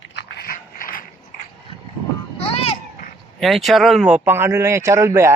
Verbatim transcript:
Yan yung charol mo, pang ano lang yung charol ba yan?